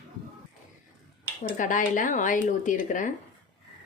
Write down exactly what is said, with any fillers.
ஒரு கடாயில் ஆயில் ஊற்றி இருக்கிறேன்.